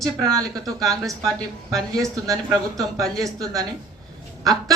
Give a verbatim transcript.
ప్రణాళికతో కాంగ్రెస్ పార్టీ పనిచేస్తుందని ప్రభుత్వం పనిచేస్తుందని అక్క